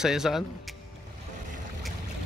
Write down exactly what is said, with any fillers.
陈一山。